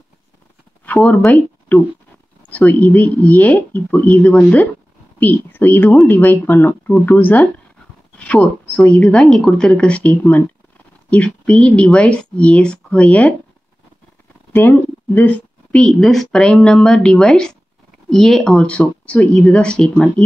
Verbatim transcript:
four by two. So இது A, இப்போ இது வந்து P. So இதுவும் divide பண்ணும். two twos are four. So இதுதான் இங்கே கொடுத்திருக்க statement. If P divides A square, then this P, this prime number divides A also. So இதுதான் statement.